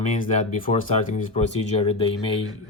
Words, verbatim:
means that before starting this procedure they may